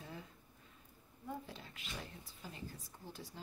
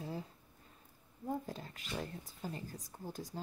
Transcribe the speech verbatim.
I love it actually. It's funny because gold is not